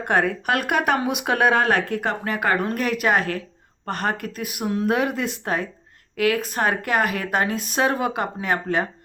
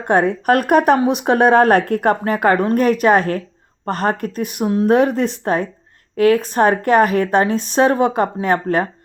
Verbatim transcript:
प्रकारे हलका तांबूस कलर आला की कापण्या काढून घ्यायच्या आहे. पहा किती सुंदर दिसतायत, एक सारख्या आहेत आणि सर्व कापण्या आपल्या